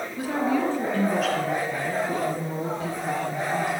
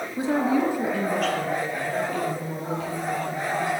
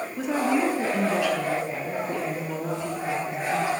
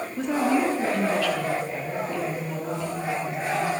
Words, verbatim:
Was are beautiful English words that we all know and